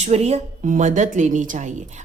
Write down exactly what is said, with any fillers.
ईश्वरीय मदद लेनी चाहिए।